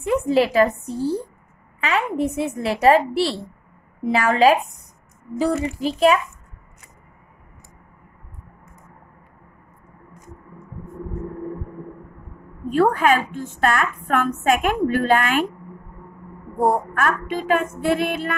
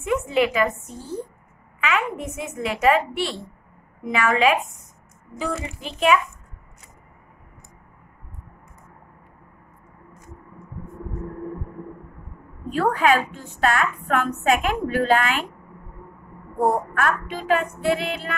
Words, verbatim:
This is letter C and this is letter D. Now let's do recap. You have to start from second blue line, go up to touch the red line.